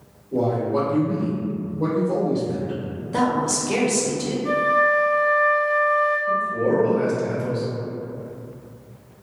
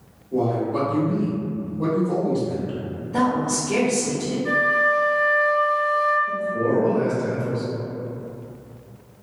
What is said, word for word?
Why, what do you mean? What you've always meant. That will scarcely do. A quarrel has to have us